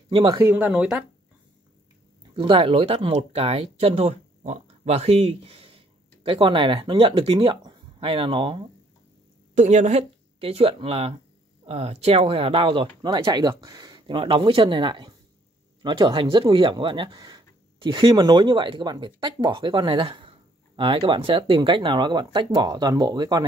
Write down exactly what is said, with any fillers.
Nhưng mà khi chúng ta nối tắt, chúng ta lại nối tắt một cái chân thôi. Và khi cái con này này nó nhận được tín hiệu, hay là nó tự nhiên nó hết cái chuyện là uh, treo hay là đau rồi, nó lại chạy được, thì nó đóng cái chân này lại, nó trở thành rất nguy hiểm các bạn nhé. Thì khi mà nối như vậy thì các bạn phải tách bỏ cái con này ra. Đấy, các bạn sẽ tìm cách nào đó các bạn tách bỏ toàn bộ cái con này